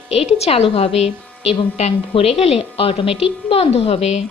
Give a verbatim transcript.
এটি চালু হবে এবং ট্যাঙ্ক ভরে গেলে অটোমেটিক বন্ধ হবে।